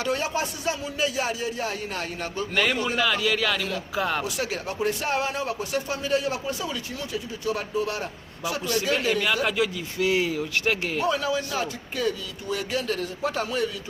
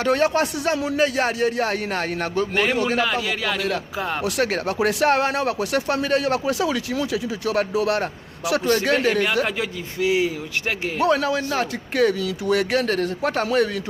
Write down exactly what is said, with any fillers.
Ato yakwasiza munne yali eri ayina ayina naye munne ali eri ali mukaba osegera bakulesa abaana bo bakulesa family yo bakulesa buli kimu kye kintu kyobadde obala so twegendereze emyaka gyo gife okitegeera bo nawe naatikka ebintu wegendereze kwatamu ebintu